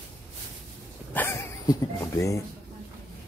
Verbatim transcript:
Bem...